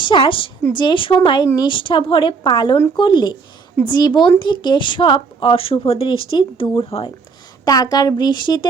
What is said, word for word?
বিশ্বাস যে সময় নিষ্ঠা ভরে পালন করলে জীবন থেকে সব অশুভ দৃষ্টি দূর হয়। টাকার বৃষ্টিতে